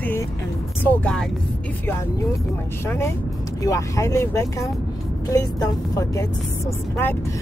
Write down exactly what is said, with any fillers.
So guys, if you are new in my channel, you are highly welcome. Please don't forget to subscribe.